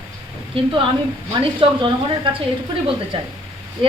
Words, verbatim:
কিন্তু আমি মানিকচক জনগণের কাছে এটুকুনি বলতে চাই,